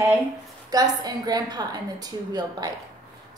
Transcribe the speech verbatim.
Okay, Gus and Grandpa and the two-wheeled bike.